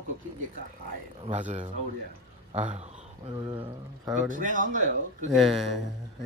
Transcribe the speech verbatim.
그 경기가 하얘. 맞아요. 서울이야. 아유, 가을이. 불행한 거예요. 예.